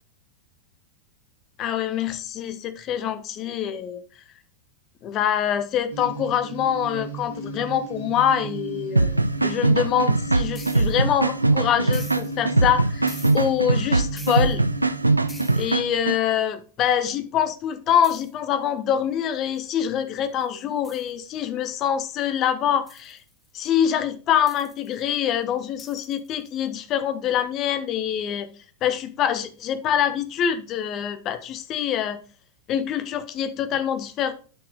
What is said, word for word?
Ah ouais, merci, c'est très gentil. Et, bah, cet encouragement euh, compte vraiment pour moi et euh, je me demande si je suis vraiment courageuse pour faire ça ou juste folle. Et euh, bah, j'y pense tout le temps, j'y pense avant de dormir et si je regrette un jour et si je me sens seule là-bas, si j'arrive pas à m'intégrer euh, dans une société qui est différente de la mienne et euh, bah, je suis pas, j'ai j'ai pas l'habitude, euh, bah, tu sais, euh, une culture qui est totalement différente